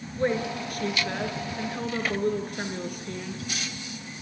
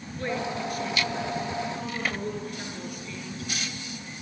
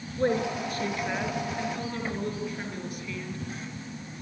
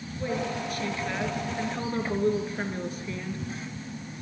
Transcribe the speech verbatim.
"Wait," she said, and held up a little tremulous hand.